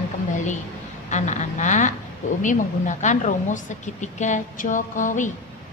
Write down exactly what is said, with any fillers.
Kembali, anak-anak, Bu Umi menggunakan rumus segitiga Jokowi.